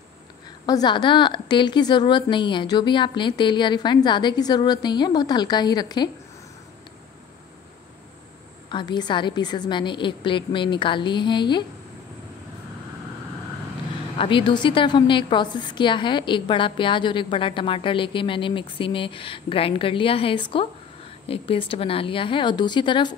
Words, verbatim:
और ज़्यादा तेल की ज़रूरत नहीं है, जो भी आप लें तेल या रिफाइंड ज़्यादा की ज़रूरत नहीं है, बहुत हल्का ही रखें। अब ये सारे पीसेस मैंने एक प्लेट में निकाल लिए हैं। ये अभी दूसरी तरफ हमने एक प्रोसेस किया है, एक बड़ा प्याज और एक बड़ा टमाटर लेके मैंने मिक्सी में ग्राइंड कर लिया है, इसको एक पेस्ट बना लिया है। और दूसरी तरफ